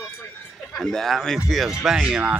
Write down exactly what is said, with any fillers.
And the atmosphere is banging out